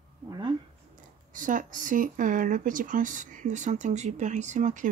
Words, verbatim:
Voilà. Ça, c'est euh, Le Petit Prince de Saint-Exupéry. C'est moi qui l'ai